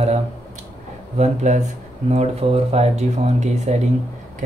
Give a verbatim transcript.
one plus note four five G phone की setting